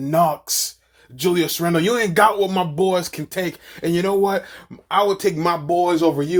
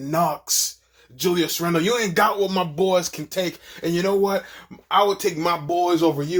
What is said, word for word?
Knox, Julius Randle. You ain't got what my boys can take. And you know what? I would take my boys over you.